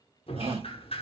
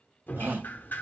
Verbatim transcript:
(no speech)